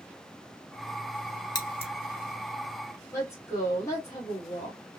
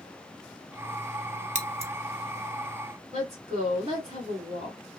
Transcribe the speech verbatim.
Let's go. Let's have a walk.